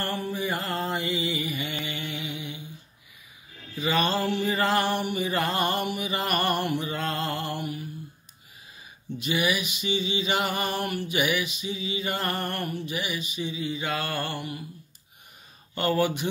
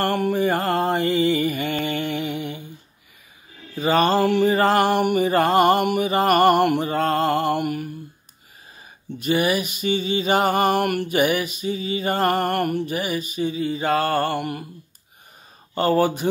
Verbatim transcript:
राम आए हैं। राम राम राम राम राम, जय श्री राम जय श्री राम जय श्री राम। अवध